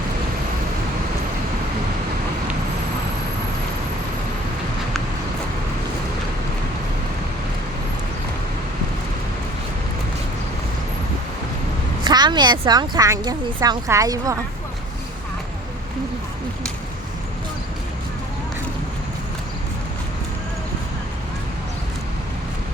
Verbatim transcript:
ขาแม่สองข้างยังมีซ้ำขาอยู่บ่